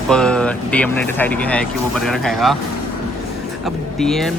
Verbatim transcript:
अब डीएम ने डिसाइड किया है कि वो बर्गर खाएगा। अब डीएम